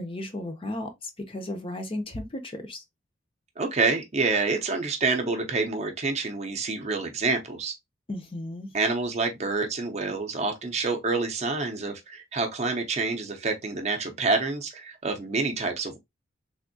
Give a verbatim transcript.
their usual routes because of rising temperatures. Okay, yeah, it's understandable to pay more attention when you see real examples. Hmm. Animals like birds and whales often show early signs of how climate change is affecting the natural patterns of many types of.